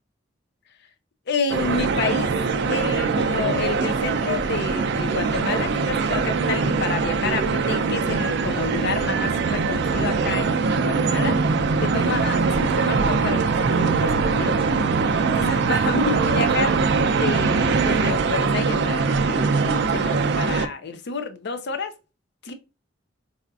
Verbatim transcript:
En mi país, en lo- el centro de, de Guatemala, Ciudad Capital, para viajar a Meteque, es el como lugar más reconocido acá en, en Guatemala, te toma aproximadamente cuarenta minutos en avión. Entonces vas a poder viajar de, desde Buenos Aires para, para el sur, dos horas. Sí,